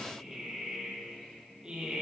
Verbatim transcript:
(no speech)